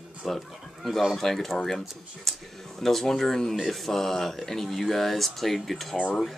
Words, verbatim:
but I'm glad I'm playing guitar again. And I was wondering if uh, any of you guys played guitar